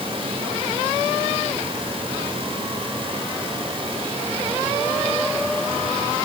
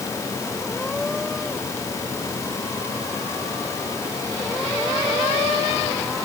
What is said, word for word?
(no speech)